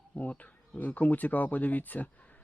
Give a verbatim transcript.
От. Кому цікаво, подивіться.